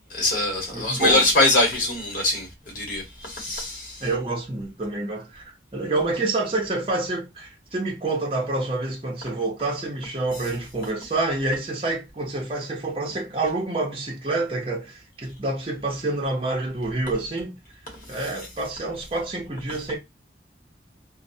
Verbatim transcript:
Essa, essa são as melhores paisagens do mundo, assim, eu diria. É, eu gosto muito também, gosto. É legal, mas quem sabe, sabe o que você faz? Você, você me conta da próxima vez, quando você voltar, você me chama pra gente conversar, e aí você sai, quando você faz, você for pra você aluga uma bicicleta, cara, que dá pra você ir passeando na margem do rio, assim, é, passear uns quatro, cinco dias sem